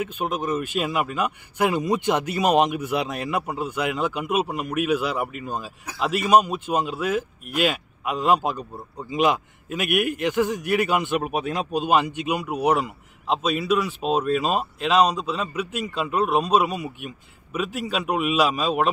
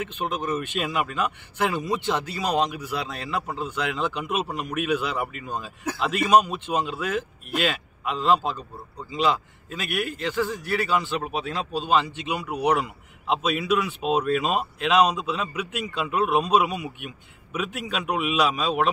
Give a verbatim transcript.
சொல்கிற ஒரு விஷயம் என்ன அப்படின்னா, சார் எனக்கு மூச்சு அதிகமாக வாங்குது சார், நான் என்ன பண்ணுறது சார், என்னால் கண்ட்ரோல் பண்ண முடியல சார் அப்படின்வாங்க. அதிகமாக மூச்சு வாங்குறது ஏன், அதை தான் பார்க்க போகிறோம். ஓகேங்களா? இன்றைக்கி எஸ்எஸ்சி ஜிடி கான்ஸ்டபிள் பார்த்தீங்கன்னா பொதுவாக அஞ்சு கிலோமீட்டர் ஓடணும். அப்போ இண்டூரன்ஸ் பவர் வேணும். ஏன்னா வந்து பார்த்தீங்கன்னா பிரித்திங் கண்ட்ரோல் ரொம்ப ரொம்ப முக்கியம். பிரித்திங் கண்ட்ரோல் இல்லாமல் உடம்பு